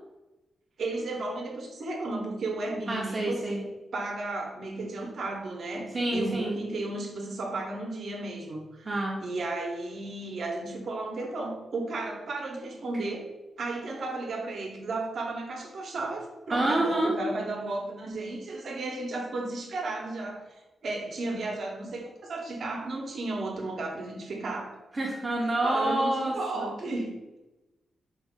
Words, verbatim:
eles devolvem depois que você reclama, porque o Ah, Airbnb sei, você sei. paga meio que adiantado, né? E Sim, o Booking sim. tem uns que você só paga no dia mesmo. Ah, E aí a gente ficou lá um tempão. O cara parou de responder, aí tentava ligar para ele, dava- tava na caixa postal, eu falei, pronto, agora o aham. cara vai dar volta na gente, não sei o que, a gente já ficou desesperado já. É, tinha viajado não sei quantas horas de carro, não tinha outro lugar pra gente ficar. Paramos no Nossa. golpe.